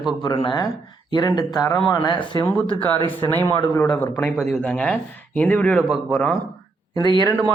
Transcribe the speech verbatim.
போகிறேன்னா இரண்டு தரமான செம்புத்துக்காரி சினை மாடுகளோட விற்பனை பதிவு தாங்க இந்த வீடியோவில் பார்க்க போகிறோம். இந்த இரண்டு